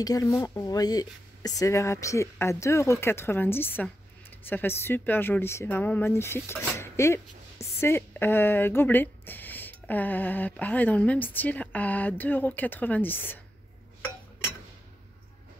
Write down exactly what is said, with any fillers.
Également, vous voyez ces verres à pied à deux euros quatre-vingt-dix. Ça fait super joli, c'est vraiment magnifique. Et ces euh, gobelets, euh, pareil dans le même style, à deux euros quatre-vingt-dix.